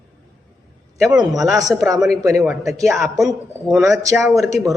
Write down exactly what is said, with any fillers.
त्यामुळे मला असं प्रामाणिकपणे वाटतं की आपण कोणाच्यावरती भरोसा